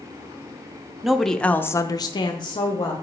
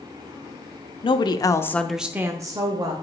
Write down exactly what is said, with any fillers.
Nobody else understands so well